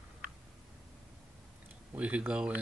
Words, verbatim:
we could go